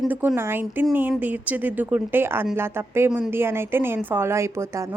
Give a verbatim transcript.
ఎందుకు నా ఇంటిని నేను తీర్చిదిద్దుకుంటే అందులో తప్పేముంది అని అయితే నేను ఫాలో అయిపోతాను.